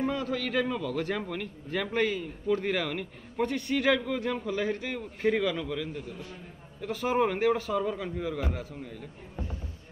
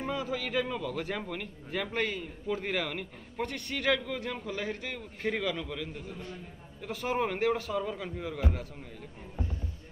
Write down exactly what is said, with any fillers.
अथवा ई ड्राइभमा भएको ज्याम्प हो नि, ज्याम्पलाई पोडिदिरहेको हो नि, पछि सी ड्राइभको ज्याम्प खोल्दाखेरि चाहिँ फेरि गर्नु पऱ्यो नि त। त्यो त यो त सर्भर हो नि त, एउटा सर्भर कन्फिगर गरिरहेको छौँ नि अहिले।